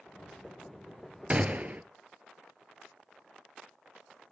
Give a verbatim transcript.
(no speech)